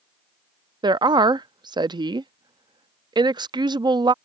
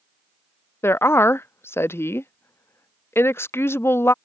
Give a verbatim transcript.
"There are," said he, "inexcusable lies